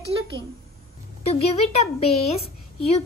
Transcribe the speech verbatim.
looking. To give it a base, you